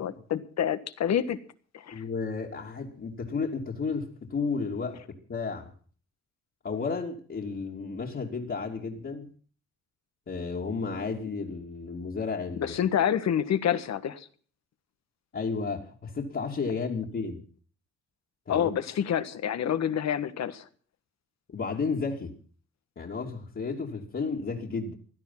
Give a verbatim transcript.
انت انت ليه تت- وقاعد انت طول انت طول طول الوقت بتاع. اولا المشهد بيبدأ عادي جدا، آه، وهم عادي المزارع ال... بس انت عارف ان في كارثه هتحصل. ايوه بس انت متعرفش هي جايه من فين. اه، تمام. بس في كارثه، يعني الراجل ده هيعمل كارثه. وبعدين ذكي، يعني هو شخصيته في الفيلم ذكي جدا.